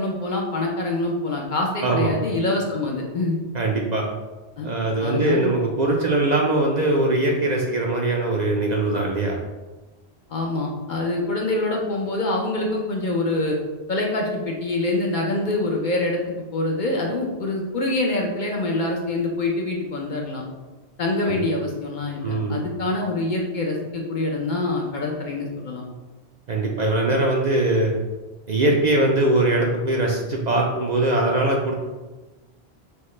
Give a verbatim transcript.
போலாம், பணக்காரங்களும் போலாம். காசே ஆமா. கிடையாது. இலவசம் அது. கண்டிப்பா. அ அ அது வந்து அதனால நமக்கு பொருட்செலவு இல்லாம வந்து ஒரு இயற்கை ரசிக்கிற மாரியான ஒரு நிகழ்வு தான் இல்லையா? ஆமா. அது குழந்தைகளோட போம்போது அவங்களுக்கும் கொஞ்சம் ஒரு தொலைக்காட்சி பெட்டியிலேருந்து நகர்ந்து ஒரு வேற இடத்துக்கு போறது. அதுவும் ஒரு குறுகிய நேரத்திலேயே நம்ம எல்லாரும் சேர்ந்து போயிட்டு வீட்டுக்கு வந்துரலாம். தங்க வேண்டிய கண்டிப்பா. அவசியம்லாம் இல்ல. ம். அதுக்கான ஒரு இயற்கையை ரசிக்கக்கூடிய இடம் தான் கடற்கரைன்னு சொல்லலாம். கண்டிப்பா. இவ்வளோ நேரம் வந்து இயற்கைய வந்து ஒரு இடத்த போய் ரசிச்சு பார்க்கும்போது, அதனால கு